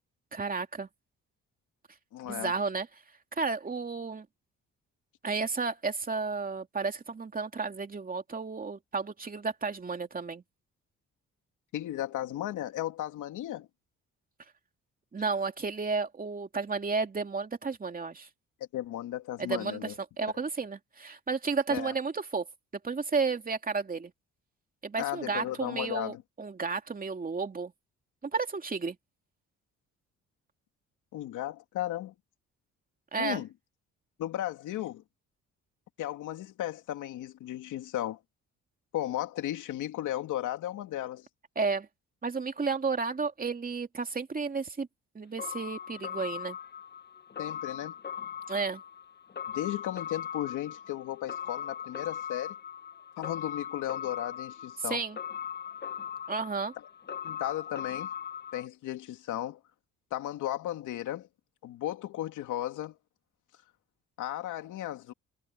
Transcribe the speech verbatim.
Caraca, Não é? bizarro, né? Cara, o aí essa essa parece que estão tentando trazer de volta o, o tal do tigre da Tasmânia também. Tigre da Tasmânia? É o Tasmania? Não, aquele é o Tasmania é demônio da Tasmânia, eu acho. É demônio da É demônio Tasmânia, da né? Tasmânia, é uma coisa assim, né? Mas o tigre da É. Tasmânia é muito fofo. Depois você vê a cara dele. Ele parece Ah, um depois eu vou gato dar uma meio olhada. um gato meio lobo. Não parece um tigre. Um gato, caramba. É. Hum, no Brasil, tem algumas espécies também em risco de extinção. Pô, mó triste, mico-leão dourado é uma delas. É, mas o mico-leão dourado, ele tá sempre nesse, nesse perigo aí, né? Sempre, né? É. Desde que eu me entendo por gente que eu vou pra escola na primeira série, falando do mico-leão dourado em extinção. Sim. Aham. Pintada também, tem risco de extinção. Tamanduá bandeira, o boto cor-de-rosa, a ararinha azul.